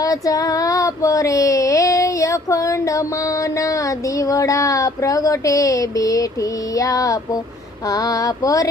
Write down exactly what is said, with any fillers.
ચાપરે અખંડ માના દીવડા પ્રગટે બેઠી આપો આપરે